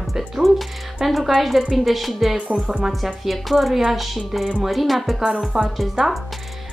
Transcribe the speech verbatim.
pe trunchi, pentru că aici depinde și de conformația fiecăruia și de mărimea pe care o faceți, da?